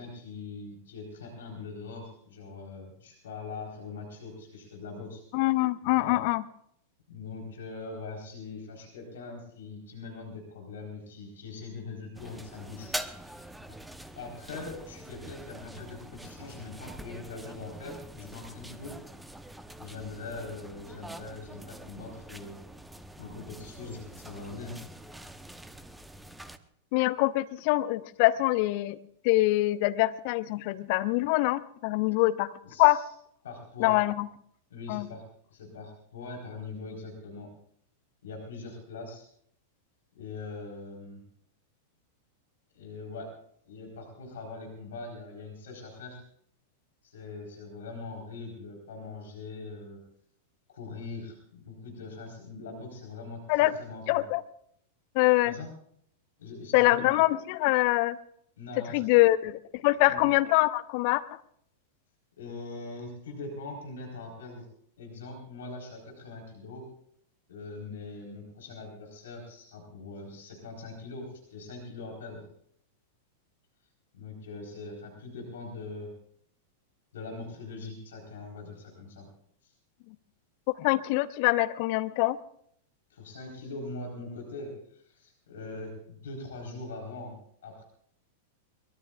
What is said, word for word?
qui, qui est très humble dehors, genre euh, je suis pas là pour le macho parce que je fais de la boxe. Mmh, mmh, mmh. Donc euh, voilà, si, je suis quelqu'un qui, qui m'invente des problèmes, qui, qui essaie de mettre le tour, c'est un peu chiant. Après, je suis quelqu'un qui a un peu de frustration, je me sens que je vais faire en fait, je m'en fous un peu. J'aimerais, j'aimerais, j'aimerais moi de compétition, ça va bien. Mais en compétition, de toute façon, les, tes adversaires, ils sont choisis par niveau, non? Par niveau et par poids, par poids. Normalement. Oui, hum. c'est, par, c'est par poids et par niveau, exactement. Il y a plusieurs places. Et, euh, et ouais, et par contre, avant les combats, il y a, il y a une sèche à faire. C'est, c'est vraiment horrible, pas manger, euh, courir, beaucoup de... Enfin, la boxe, c'est vraiment très, très dangereux. Euh... Ça a l'air vraiment dur, euh, non, ce truc de... Il faut le faire combien de temps avant le combat? euh, Tout dépend combien tu as à perdre. Exemple, moi là je suis à quatre-vingts kilos, euh, mais mon prochain adversaire sera pour euh, soixante-quinze kilos, j'ai cinq kilos à perdre. Donc euh, c'est, enfin, tout dépend de, de la morphologie de chacun, on va dire ça comme ça. Pour cinq kilos, tu vas mettre combien de temps? Pour cinq kilos, moi de mon côté, deux trois euh, jours avant, après.